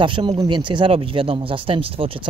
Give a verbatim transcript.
Zawsze mógłbym więcej zarobić, wiadomo, zastępstwo czy coś.